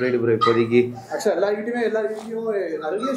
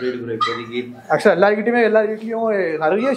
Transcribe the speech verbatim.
bro இப்போதைக்கு ஆக்சுவலாக எல்லா கிட்டையுமே எல்லா கிட்டையும் நிறைய